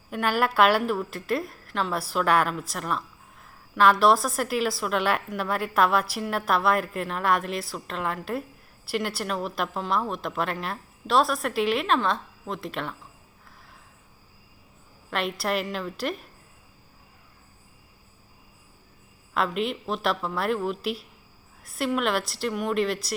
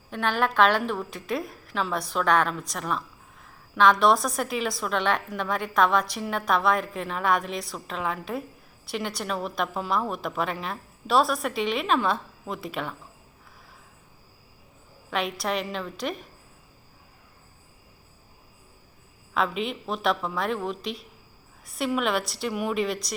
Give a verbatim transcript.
நல்லா கலந்து விட்டுட்டு நம்ம சுட ஆரம்பிச்சிடலாம். நான் தோசை சட்டியில் சுடலை, இந்த மாதிரி தவா சின்ன தவா இருக்கிறதுனால அதிலே சுட்டலான்ட்டு சின்ன சின்ன ஊத்தப்பமாக ஊற்ற போகிறேங்க. தோசை சட்டிலேயே நம்ம ஊற்றிக்கலாம். லைட்டாக எண்ணெய் விட்டு அப்படி ஊத்தப்பம் மாதிரி ஊற்றி சிம்மில் வச்சுட்டு மூடி வச்சு